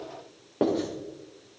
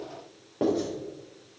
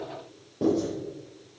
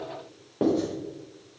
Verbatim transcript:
(no speech)